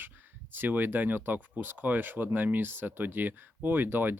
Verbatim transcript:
цілий день отак впускаєш в одне місце, тоді ой, дай